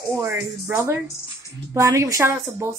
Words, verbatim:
or his brother. But I'm gonna give a shout out to both